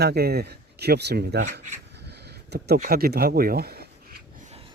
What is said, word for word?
하게 귀엽습니다. 똑똑하기도 하고요.